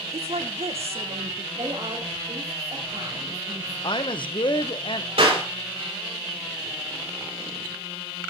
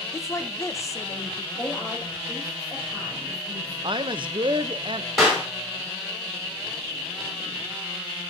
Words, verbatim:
It's like this, sibling. They are eight at times. I'm as good and...